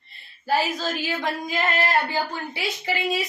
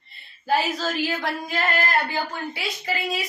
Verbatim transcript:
Guys और ये बन गया है, अभी अपन टेस्ट करेंगे।